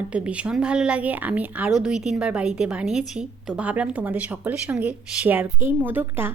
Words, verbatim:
তো ভীষণ ভালো লাগে। আমি আরও দুই তিনবার বাড়িতে বানিয়েছি, তো ভাবলাম তোমাদের সকলের সঙ্গে শেয়ার। এই মোদকটা